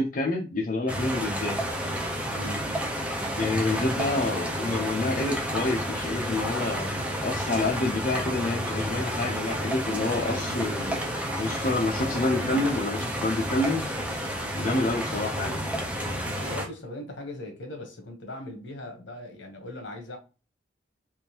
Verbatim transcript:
كامل بيطلع لك هنا ريفيوهات، يعني الريفيوهات بقى لما بنقولها إيديت كويس، مش إيديت اللي هو قص على قد البتاع كده اللي هي بتبقى باين حاجة، لا إيديت اللي هو قص ومشكلة لما الشخص ده بيتكلم ولا الشخص ده بيتكلم جامد أوي بصراحة يعني. استخدمت حاجه زي كده بس كنت بعمل بيها بقى، يعني اقول له انا عايز